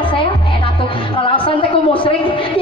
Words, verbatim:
Saya enak tuh. Alasan teh ku musrik.